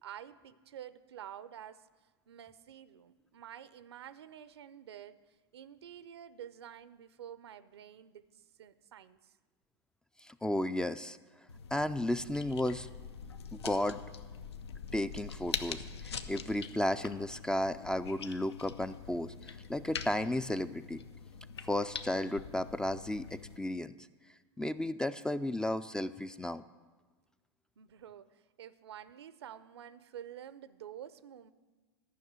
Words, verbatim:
I pictured cloud as messy room. My imagination did interior design before my brain did s- science. Oh, yes. And listening was God taking photos. Every flash in the sky, I would look up and pose like a tiny celebrity. First childhood paparazzi experience. Maybe that's why we love selfies now. Bro, if only someone filmed those moments.